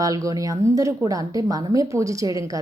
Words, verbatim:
పాల్గొని అందరూ కూడా, అంటే మనమే పూజ చేయడం కాదు,